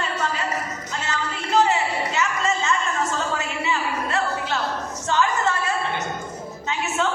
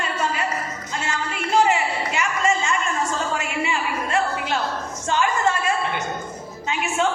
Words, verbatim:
இருப்பாங்க. அதை நான் வந்து இன்னொரு கேப்ல லேக்ல நான் சொல்ல போறேன் என்ன அப்படின்றத. ஓகேங்களா? ஸோ அடுத்ததாக தேங்க்யூ சார்.